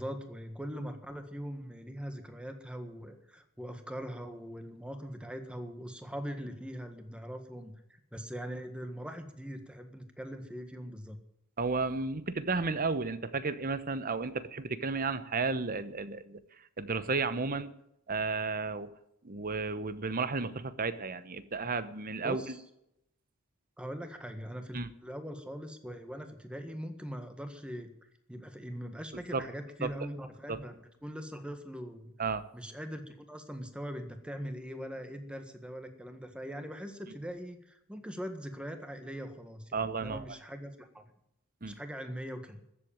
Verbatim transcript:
وكل مرحلة فيهم ليها ذكرياتها و... وأفكارها والمواقف بتاعتها والصحاب اللي فيها اللي بنعرفهم. بس يعني ده المراحل كتير، تحب نتكلم في إيه فيهم بالظبط؟ هو ممكن تبداها من الاول. انت فاكر ايه مثلا، او انت بتحب تتكلم ايه عن الحياه ال- ال- ال- الدراسيه عموما؟ آه و- وبالمراحل المختلفه بتاعتها، يعني ابداها من الاول. بص، هقول لك حاجة. أنا في مم. الأول خالص و... وأنا في ابتدائي ممكن ما أقدرش يبقى في... ما بقاش فاكر بالظبط حاجات كتير بالظبط أوي. أنت فاهم، بالظبط. ب- بتكون لسه طفل اه. ومش قادر تكون أصلا مستوعب أنت بتعمل إيه ولا إيه الدرس ده ولا الكلام ده. فيعني بحس ابتدائي ممكن شوية ذكريات عائلية وخلاص، آه، يعني الله ينور إنما مش عليك. حاجة في... مش مم. حاجة علمية وكده.